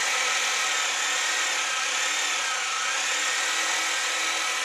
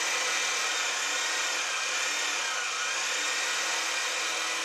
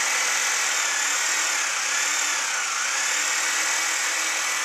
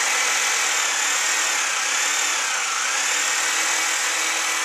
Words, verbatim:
(no speech)